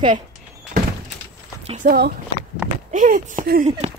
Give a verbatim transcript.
Okay. So, it's